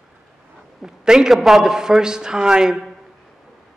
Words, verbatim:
Think about the first time